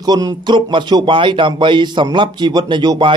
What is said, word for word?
คนกรุ๊ปมัดโชบายตามใบสำรับชีวิตนโยบาย